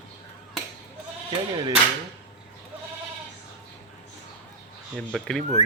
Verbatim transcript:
क्या कह रहे हो? ये बकरी बोल